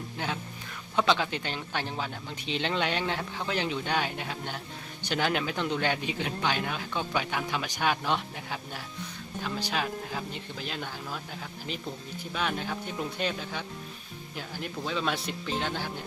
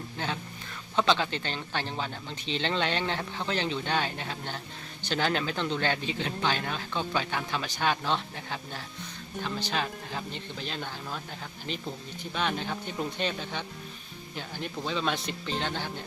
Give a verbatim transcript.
นะครับเพราะปกติต่างต่างจังหวัดอ่ะบางทีแรงๆนะครับเขาก็ยังอยู่ได้นะครับนะฉะนั้นเนี่ยไม่ต้องดูแลดีเกินไปนะก็ปล่อยตามธรรมชาติเนาะนะครับนะธรรมชาตินะครับนี่คือใบย่านางเนาะนะครับอันนี้ปลูกอยู่ที่บ้านนะครับที่กรุงเทพนะครับเนี่ยอันนี้ปลูกไว้ประมาณสิบปีแล้วนะครับเนี่ย